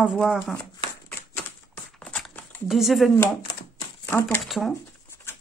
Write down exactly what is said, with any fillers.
avoir des événements importants